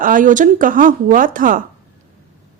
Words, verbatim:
आयोजन कहाँ हुआ था?